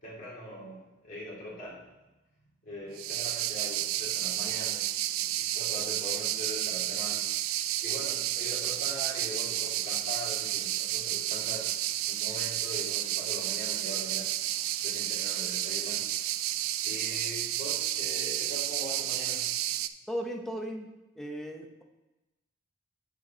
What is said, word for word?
temprano he ido a trotar. Eh, generalmente hago tres en las mañanas, trato de hacer por lo menos tres veces a la semana. Y bueno, he ido a trotar y de golpe un poco cansado, trato de descansar un momento y bueno, paso la mañana y ahora mira, recién terminando el desayuno. Y bueno, ¿qué tal? ¿Cómo va tu mañana? Todo bien, todo bien. Eh...